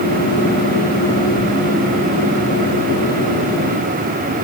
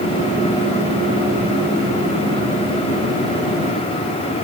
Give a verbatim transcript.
(no speech)